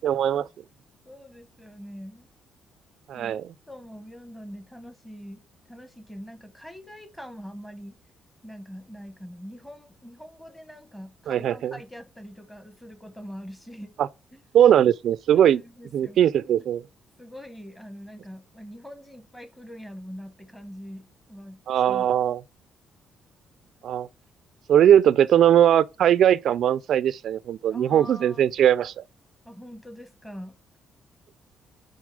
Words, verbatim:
て思いますよ。そうですよね。はい。ニットも読んだんで楽しい楽しいけど、なんか海外感はあんまりなんかないかな。日本日本語でなんかはいはいはい。看板書いてあったりとかすることもあるし、あ、そうなんですね。すごい、そうですよ。親切ですね。すごいあのなんか、まあ、日本人いっぱい来るんやろうなって感じはします。ああ、あ、それで言うとベトナムは海外感満載でしたね。本当、日本と全然あ違いました。あ、あ、本当ですか。